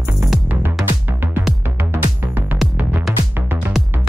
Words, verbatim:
(no speech)